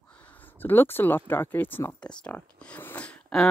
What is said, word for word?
So it looks a lot darker. It's not this dark.